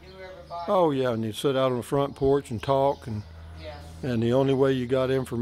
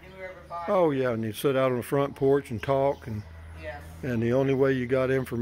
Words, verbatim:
Oh yeah, and you sit out on the front porch and talk, and yeah. and the only way you got information